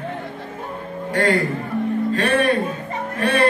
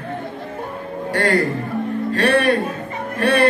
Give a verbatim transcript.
Hey, hey, hey.